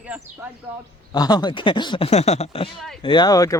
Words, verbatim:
Yeah, thank God. Oh, okay. See you later. Yeah, okay.